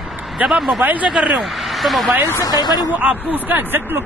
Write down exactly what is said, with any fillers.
जब आप मोबाइल से कर रहे हो तो मोबाइल से कई बार वो आपको उसका एग्जैक्ट